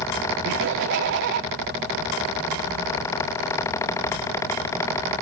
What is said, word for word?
(no speech)